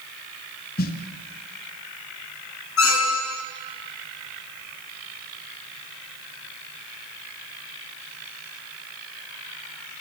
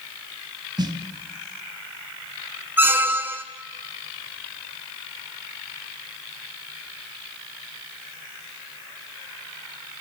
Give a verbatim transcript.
(no speech)